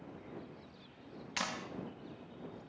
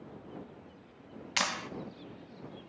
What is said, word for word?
(no speech)